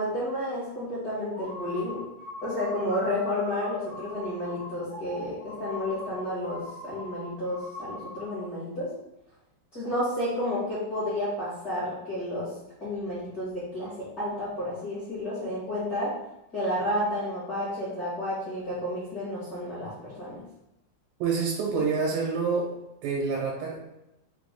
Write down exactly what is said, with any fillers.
El tema es completamente el bullying, o sea, como reformar a los otros animalitos que están molestando a los animalitos, a los otros animalitos. Entonces no sé como qué podría pasar que los animalitos de clase alta, por así decirlo, se den cuenta que la rata, el mapache, el tlacuache y el cacomixtle no son malas personas. Pues esto podría hacerlo eh, la rata.